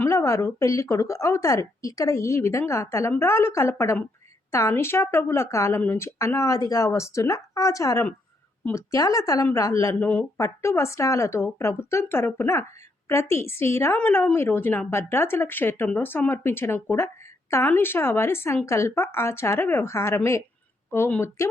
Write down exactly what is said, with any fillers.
రాములవారు పెళ్లి కొడుకు అవుతారు. ఇక్కడ ఈ విధంగా తలంబ్రాలు కలపడం తానిషా ప్రభుల కాలం నుంచి అనాదిగా వస్తున్న ఆచారం. ముత్యాల తలంబ్రాలను పట్టు వస్త్రాలతో ప్రభుత్వం తరపున ప్రతి శ్రీరామనవమి రోజున భద్రాచల క్షేత్రంలో సమర్పించడం కూడా తానిషా వారి సంకల్ప ఆచార వ్యవహారమే. ఓ ముత్యం